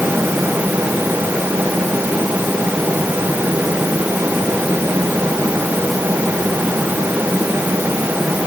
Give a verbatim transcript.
(no speech)